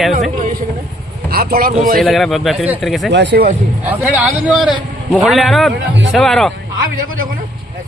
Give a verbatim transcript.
आप थोड़ा तो सही लग रहा है, बहुत बेहतरीन तरीके से। वैसे वैसे मुखोड़ ले आ रहा, सब आ रहा। आप देखो देखो ना।